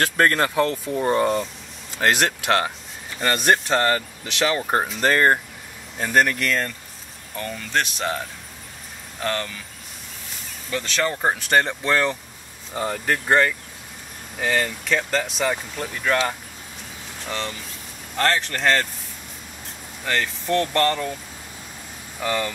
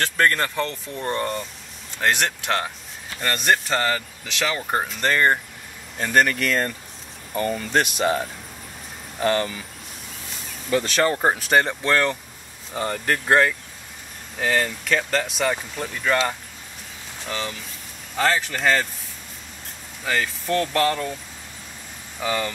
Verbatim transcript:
Just big enough hole for uh, a zip tie. And I zip tied the shower curtain there, and then again on this side. Um, but the shower curtain stayed up well, uh, did great, and kept that side completely dry. Um, I actually had a full bottle um,